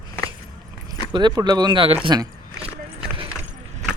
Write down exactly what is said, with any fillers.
पुढे पुढलं बघून काय करतच नाही.